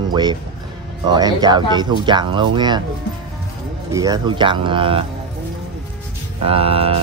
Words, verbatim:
Nguyệt. Rồi em chào chị Thu Trần luôn nha. Chị Thu Trần à, à,